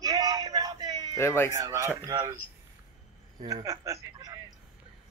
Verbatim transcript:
Yay, Robin! They're like, yeah, Robin got his... yeah.